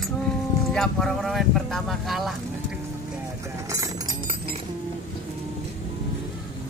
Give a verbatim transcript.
Oh. Yang orang-orang main pertama kalah. Gak ada.